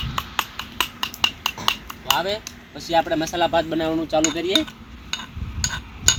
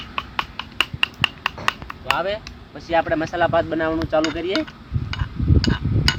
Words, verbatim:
આવે પછી આપણે મસાલા ભાત બનાવવાનું ચાલુ કરીએ।